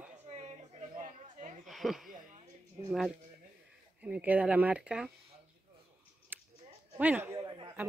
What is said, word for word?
Me queda la marca. Bueno.